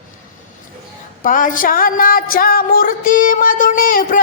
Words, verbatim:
पाषाणाच्या मूर्तीमधून